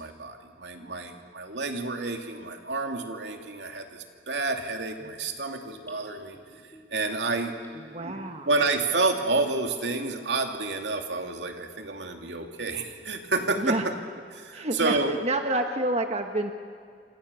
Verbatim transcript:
my body. My, my, my legs were aching, my arms were aching, I had this bad headache, my stomach was bothering me. And I, wow. when I felt all those things, oddly enough, I was like, I think I'm going to be okay. Yeah. So now, now that I feel like I've been